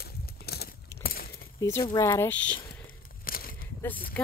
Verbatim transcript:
These are radish. This is